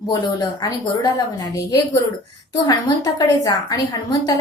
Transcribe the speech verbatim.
बोलवलं आणि गरुडाला म्हणाले, हे गरुड, तू हनुमंताकडे जा आणि हनुमंताला